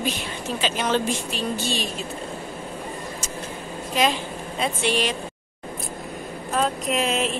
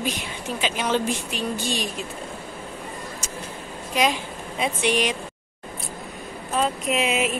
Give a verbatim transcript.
lebih tingkat yang lebih tinggi gitu. Oke, okay, that's it. Oke, okay,